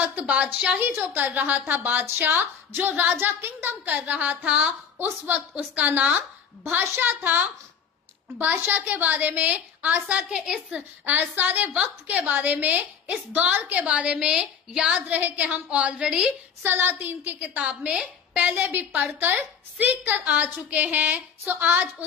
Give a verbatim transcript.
वक्त बादशाही जो कर रहा था, बादशाह जो राजा किंगडम कर रहा था, उस वक्त उसका नाम बादशाह था। बादशाह के बारे में, आसा के इस आ, सारे वक्त के बारे में, इस दौर के बारे में याद रहे कि हम ऑलरेडी सलातीन की किताब में पहले भी पढ़कर सीख कर आ चुके हैं। सो आज